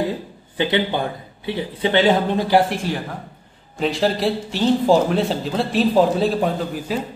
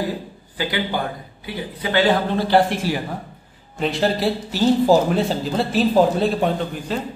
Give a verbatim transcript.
ये second part है, ठीक है। इससे पहले हम लोगों ने क्या सीख लिया था, प्रेशर के तीन फॉर्मूले समझे, मतलब तीन फॉर्मूले के पॉइंट ऑफ व्यू से